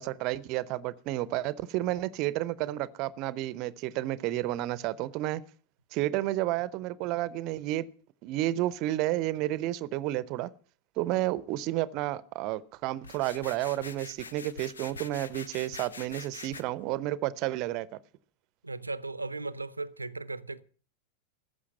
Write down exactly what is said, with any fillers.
सा ट्राई किया था बट नहीं हो पाया, तो फिर मैंने थिएटर में कदम रखा अपना। अभी मैं थिएटर में करियर बनाना चाहता हूँ, तो मैं थिएटर में जब आया तो मेरे को लगा कि नहीं, ये ये जो फील्ड है ये मेरे लिए सूटेबल है थोड़ा। तो मैं उसी में अपना अ, काम थोड़ा आगे बढ़ाया और अभी मैं सीखने के फेज पे हूँ। तो मैं अभी छः सात महीने से सीख रहा हूँ और मेरे को अच्छा भी लग रहा है काफी। अच्छा, तो अभी मतलब फिर थिएटर करते